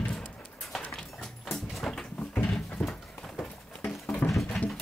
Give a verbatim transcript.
(no speech)